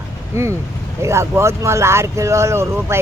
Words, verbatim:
ఇక గోధుమలు ఆరు కిలోలు రూపాయి